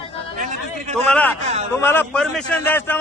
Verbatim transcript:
तुम्हाला तुम्हाला परमिशन द्यायचं